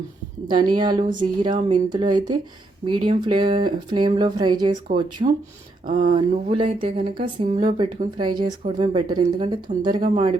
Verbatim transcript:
ధనియాలు, జీరా, మెంతులు అయితే మీడియం ఫ్లే ఫ్లేమ్లో ఫ్రై చేసుకోవచ్చు. నువ్వులు అయితే కనుక సిమ్లో పెట్టుకుని ఫ్రై చేసుకోవడమే బెటర్, ఎందుకంటే తొందరగా మాడి